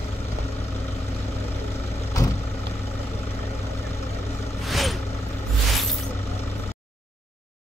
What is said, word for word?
(no speech)